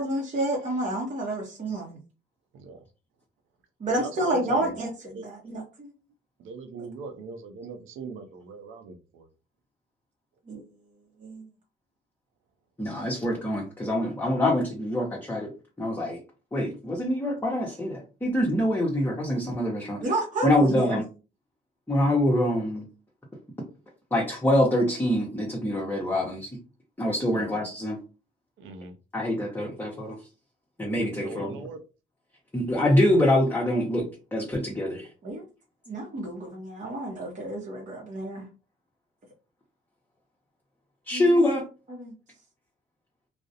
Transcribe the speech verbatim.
and shit. I'm like, I don't think I've ever seen one. Yeah. But I'm still like, no one answered that. Nothing. They live in New York, and I was like, they've never seen like a Red Robin before. Mm-hmm. No, it's worth going because I went. When I went to New York, I tried it, and I was like, wait, was it New York? Why did I say that? Hey, there's no way it was New York. I was thinking some other restaurant. When I was um, when I was um, like twelve, thirteen, they took me to a Red Robin's. I was still wearing glasses then. Mm-hmm. I hate that that photo. It made me take a photo. I do, but I I don't look as put together. Well, now I'm googling it. I want to know if there is a Red Robin there. Shoe up.